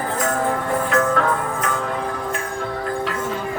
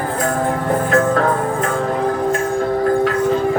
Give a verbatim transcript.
(no speech)